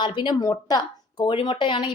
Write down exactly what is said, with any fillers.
പിന്നെ മുട്ട, കോഴിമുട്ടയാണെങ്കിൽ